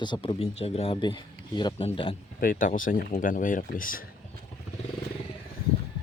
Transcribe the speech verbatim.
Ito sa probinsya, grabe, hirap ng daan. Pakita ko sa inyo kung gaano kahirap guys.